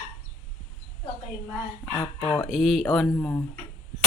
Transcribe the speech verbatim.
Okay, ma. Apo, i-on mo.